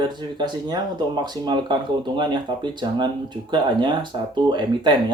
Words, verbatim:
diversifikasinya untuk memaksimalkan keuntungan ya, tapi jangan juga hanya satu emiten ya.